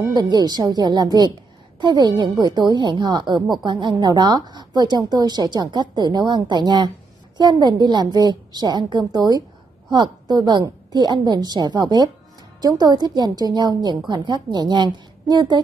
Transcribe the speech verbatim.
Định dự sau giờ làm việc. Thay vì những buổi tối hẹn hò ở một quán ăn nào đó, vợ chồng tôi sẽ chọn cách tự nấu ăn tại nhà. Khi anh Bình đi làm về, sẽ ăn cơm tối, hoặc tôi bận thì anh Bình sẽ vào bếp. Chúng tôi thích dành cho nhau những khoảnh khắc nhẹ nhàng, như tới